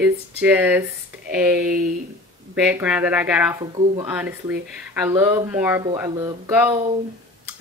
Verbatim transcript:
It's just a background that I got off of Google, honestly. I love marble. I love gold.